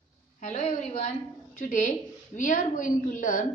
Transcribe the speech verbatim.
Hello everyone. Today we are going to learn